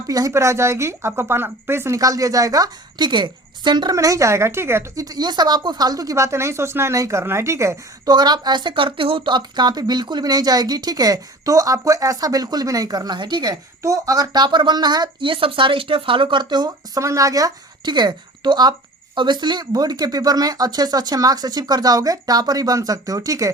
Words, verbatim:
यहीं पर आ जाएगी, आपका पेज से निकाल दिया जाएगा, ठीक है, सेंटर में नहीं जाएगा, ठीक है। तो ये सब आपको फालतू की बातें नहीं सोचना है, नहीं करना है, ठीक है। तो अगर आप ऐसे करते हो तो आपकी कॉपी बिल्कुल भी नहीं जाएगी, ठीक है। तो आपको ऐसा बिल्कुल भी नहीं करना है, ठीक है। तो अगर टॉपर बनना है ये सब सारे स्टेप फॉलो करते हो, समझ में आ गया, ठीक है। तो आप ऑब्वियसली बोर्ड के पेपर में अच्छे से अच्छे मार्क्स अचीव कर जाओगे, टॉपर ही बन सकते हो, ठीक है।